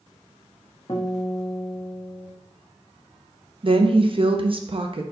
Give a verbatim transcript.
Then he filled his pockets